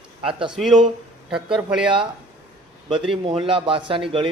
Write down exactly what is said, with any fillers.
આ તસવીરો ઠક્કર ફળિયા બદરી મોહલ્લા બાદશાહની ગળી